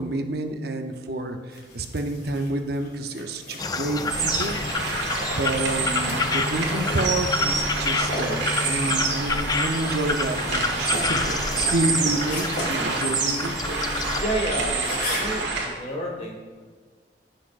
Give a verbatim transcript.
commitment and for spending time with them because they're such a great people. But um, the drinking part is just uh, I mean, I enjoy that. Yeah, yeah.